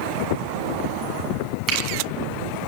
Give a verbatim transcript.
(no speech)